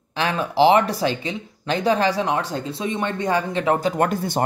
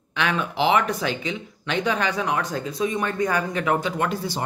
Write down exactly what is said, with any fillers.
an odd cycle, neither has an odd cycle. So you might be having a doubt that what is this odd